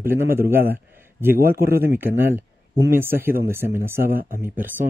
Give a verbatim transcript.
plena madrugada, llegó al correo de mi canal un mensaje donde se amenazaba a mi persona.